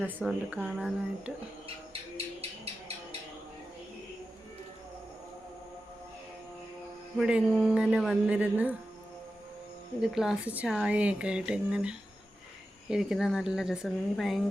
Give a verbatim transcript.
രസമുണ്ട് കാണാനായിട്ട്. ഇവിടെ ഇങ്ങനെ വന്നിരുന്ന് ഒരു ഗ്ലാസ് ചായയൊക്കെ ആയിട്ട് ഇങ്ങനെ ഇരിക്കുന്ന നല്ല രസമുണ്ട്. എനിക്ക് ഭയങ്കര